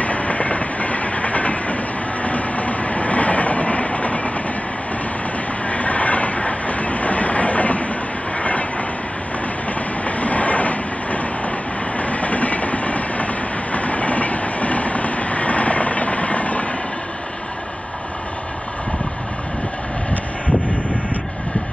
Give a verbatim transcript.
(no speech)